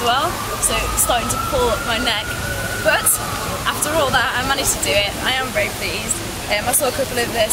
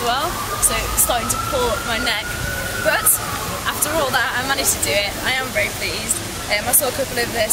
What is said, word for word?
well, so it's starting to pull up my neck, but after all that I managed to do it. I am very pleased. Um, I saw a couple of the